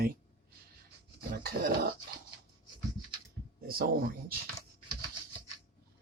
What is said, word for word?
I'm gonna cut up this orange.